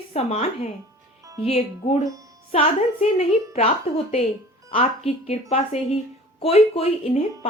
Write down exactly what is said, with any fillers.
समान है। ये गुण साधन से नहीं प्राप्त होते, आपकी कृपा से ही कोई कोई इन्हें